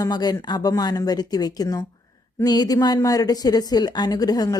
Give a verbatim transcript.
മകൻ അപമാനം വരുത്തി വയ്ക്കുന്നു. നീതിമാന്മാരുടെ ശിരസിൽ അനുഗ്രഹങ്ങൾ